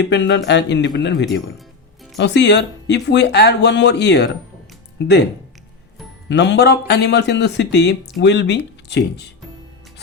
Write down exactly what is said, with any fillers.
dependent and independent variable. Now see here, if we add one more year, then number of animals in the city will be changed.